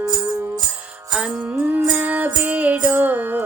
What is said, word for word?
ಅನ್ನ ಬೇಡೋ